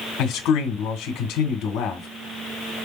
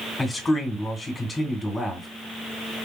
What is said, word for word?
I screamed while she continued to laugh.